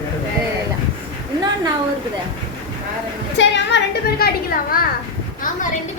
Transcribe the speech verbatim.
இன்னொன்று நான் இருக்குது. சரி அம்மா ரெண்டு பேருக்கு அடிக்கலாமா? ஆமா ரெண்டு